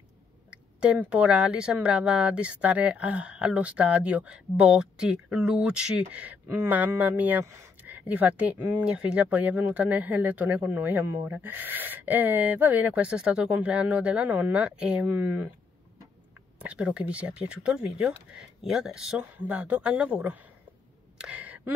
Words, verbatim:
temporali, sembrava di stare a, allo stadio, botti, luci, mamma mia. Difatti mia figlia poi è venuta nel lettone con noi, amore. Eh, va bene, questo è stato il compleanno della nonna e mh, spero che vi sia piaciuto il video. Io adesso vado al lavoro.